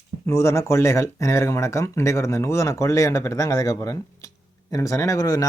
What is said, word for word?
நூதன கொள்ளைகள் அனைவருக்கும் வணக்கம். இன்றைக்கு ஒரு இந்த நூதன கொள்ளை என்ற பேர் தான் கதைக்க போகிறேன். என்னென்னு சொன்னால், எனக்கு ஒரு